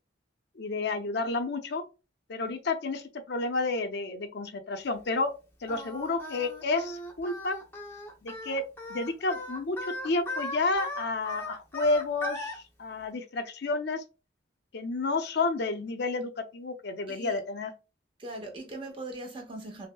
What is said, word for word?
y de ayudarla mucho, pero ahorita tienes este problema de, de, de concentración, pero te lo aseguro que es culpa de que dedica mucho tiempo ya a, a juegos, a distracciones que no son del nivel educativo que debería de Y, tener. claro, ¿y qué me podrías aconsejar?